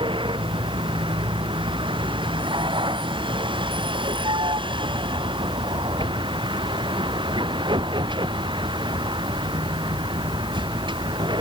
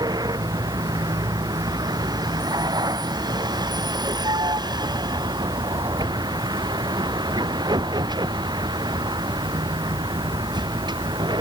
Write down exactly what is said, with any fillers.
(no speech)